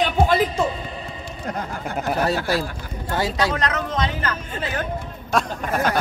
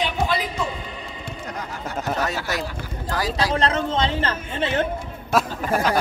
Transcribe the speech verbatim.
Apocalypse to. Sayang time. Sayang time. Ako laro mo kanina. Ano yun?